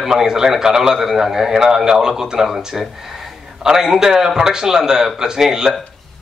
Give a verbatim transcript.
Morning sir எனக்கு கடவுளா தெரிஞ்சாங்க. ஏன்னா அங்க அவ்வளவு கூத்து நடந்துச்சு. ஆனா இந்த ப்ரொடக்ஷன்ல அந்த பிரச்சனையே இல்லை.